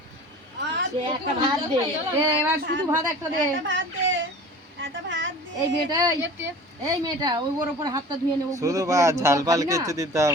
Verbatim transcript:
একটা ভাত দে, এবার শুধু ভাত একটা দে, ভাত দে, একটা ভাত দে। এই মেয়েটা এই মেয়েটা ওই ওর উপর হাতটা ধুয়ে নেব, শুধু ভাত ঝাল পাল কিছু দিতে হবে।